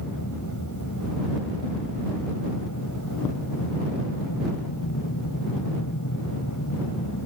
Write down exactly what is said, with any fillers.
(no speech)